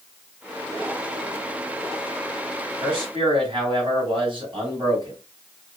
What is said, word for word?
Her spirit, however, was unbroken.